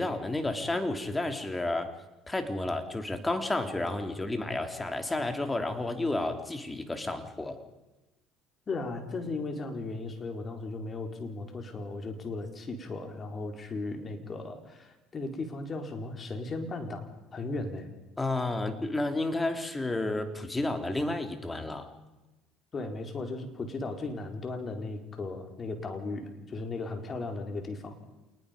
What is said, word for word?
岛的那个山路实在是太多了，就是刚上去，然后你就立马要下来，下来之后，然后又要继续一个上坡。是啊，正是因为这样的原因，所以我当时就没有租摩托车，我就租了汽车，然后去那个那个地方叫什么神仙半岛，很远呢。嗯，那应该是普吉岛的另外一端了。对，没错，就是普吉岛最南端的那个那个岛屿，就是那个很漂亮的那个地方。